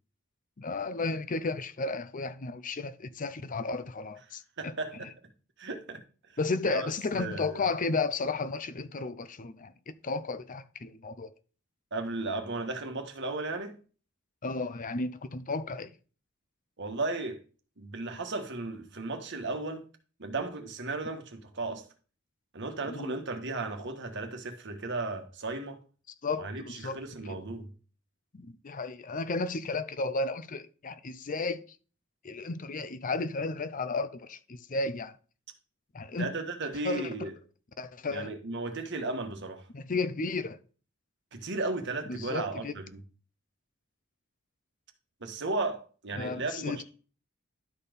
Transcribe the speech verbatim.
لا والله يعني كده كده مش فارقه يا اخويا، احنا وشنا اتسفلت على الارض خلاص. بس انت بس انت خلاص. كان آه، توقعك ايه بقى بصراحه الماتش الانتر وبرشلونه؟ يعني ايه التوقع بتاعك للموضوع ده؟ قبل قبل ما انا داخل الماتش في الاول يعني. اه يعني انت كنت متوقع ايه؟ والله باللي حصل في ال- في الماتش الاول، ده ما كنت السيناريو ده ما كنتش متوقعه اصلا. انا قلت هندخل مم. انتر دي هناخدها ثلاثة صفر كده صايمه، بالظبط وهنمشي خلص بالظبط كده. الموضوع. دي حقيقة، أنا كان نفس الكلام كده والله. أنا قلت يعني إزاي الإنتر يتعادل ثلاثة ثلاثة على أرض برشلونة؟ إزاي يعني؟ يعني تلاتة تلاتة دي الإنتر يعني موتت لي الامل بصراحه. نتيجة كبيرة. كتير قوي ثلاث جوال بالظبط على الارض كده. دي. بس هو يعني آه، لعب بس الماتش